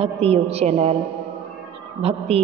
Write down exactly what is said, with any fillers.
भक्ति योग चैनल भक्ति